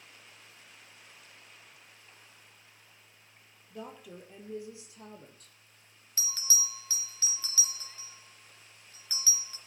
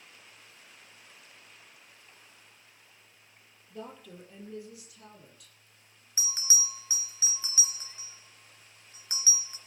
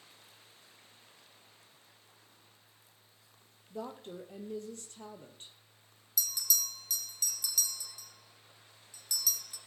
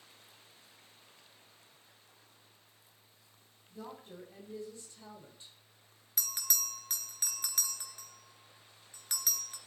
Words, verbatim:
Doctor and Missus Talbot.